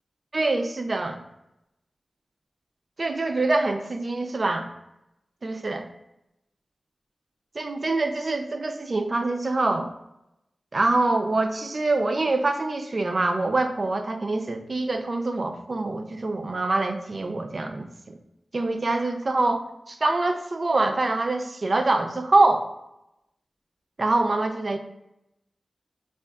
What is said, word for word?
对，是的，就就觉得很吃惊，是吧？是不是？真真的就是这个事情发生之后，然后我其实我因为发生溺水了嘛，我外婆她肯定是第一个通知我父母，就是我妈妈来接我这样子。接回家之之后，刚刚吃过晚饭，然后在洗了澡之后，然后我妈妈就在